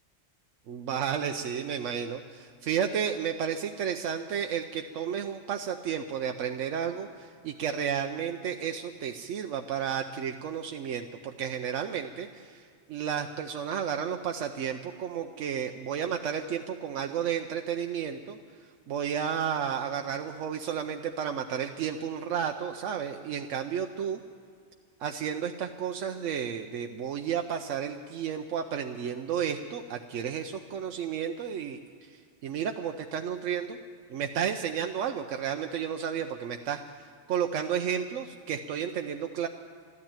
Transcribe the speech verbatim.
Vale, sí, me imagino. Fíjate, me parece interesante el que tomes un pasatiempo de aprender algo y que realmente eso te sirva para adquirir conocimiento, porque generalmente las personas agarran los pasatiempos como que voy a matar el tiempo con algo de entretenimiento, voy a agarrar un hobby solamente para matar el tiempo un rato, ¿sabes? Y en cambio tú haciendo estas cosas de, de voy a pasar el tiempo aprendiendo esto, adquieres esos conocimientos y, y mira cómo te estás nutriendo. Me estás enseñando algo que realmente yo no sabía porque me estás colocando ejemplos que estoy entendiendo claro.